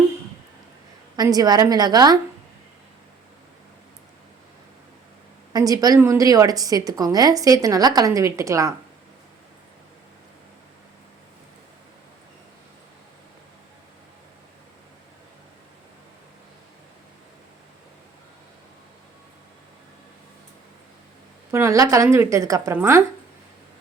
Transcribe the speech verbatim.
அஞ்சு வரமிளகாய், அஞ்சு பல் முந்திரி உடைச்சி சேர்த்துக்கோங்க. சேர்த்து நல்லா கலந்து விட்டுக்கலாம். இப்போ நல்லா கலந்து விட்டதுக்கப்புறமா